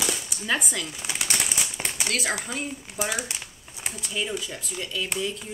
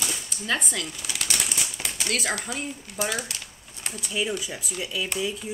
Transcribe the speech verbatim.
Next thing, these are honey butter potato chips. You get a big, huge